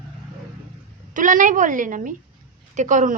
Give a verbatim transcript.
तुला नाही बोलले ना मी ते करू नको.